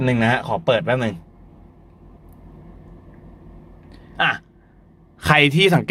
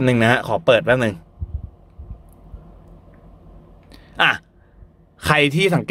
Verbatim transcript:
หนึ่งนะฮะขอเปิดแป๊บนึงอ่ะใครที่สังเกต